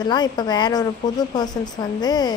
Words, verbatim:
இதெல்லாம் இப்போ வேற ஒரு புது பர்சன்ஸ் வந்து